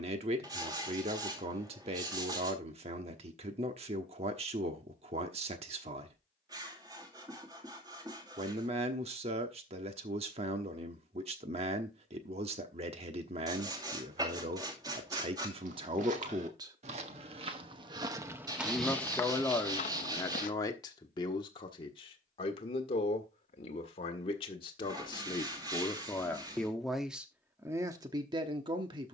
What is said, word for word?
Edward and Frida were gone to bed, Lord Arden found that he could not feel quite sure or quite satisfied. When the man was searched, the letter was found on him, which the man, it was that red-headed man you have heard of, had taken from Talbot Court. You must go alone at night to Bill's cottage. Open the door and you will find Richard's dog asleep before the fire. He always, and they have to be dead and gone people